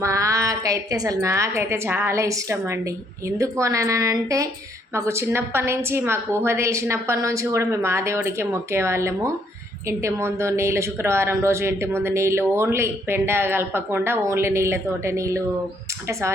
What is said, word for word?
మాకైతే అసలు నాకైతే చాలా ఇష్టం అండి. ఎందుకు అనంటే మాకు చిన్నప్పటి నుంచి మాకు ఊహ తెలిసినప్పటి నుంచి కూడా మేము ఆ దేవుడికే మొక్కేవాళ్ళము. ఇంటి ముందు నీళ్ళు శుక్రవారం రోజు ఇంటి ముందు నీళ్ళు ఓన్లీ పెండ కలపకుండా ఓన్లీ నీళ్ళతోటే నీళ్ళు అంటే సారీ